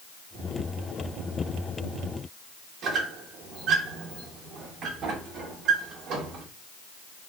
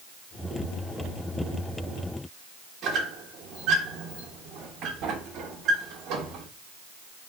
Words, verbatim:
(no speech)